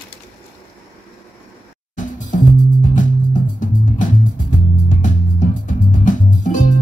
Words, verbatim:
(no speech)